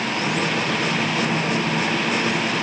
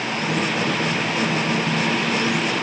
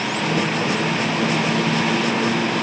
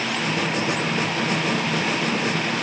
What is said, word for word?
(no speech)